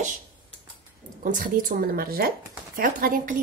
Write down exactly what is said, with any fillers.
كنت خديتهم من مرجان، فعاودت غادي نقلي